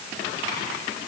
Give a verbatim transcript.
(no speech)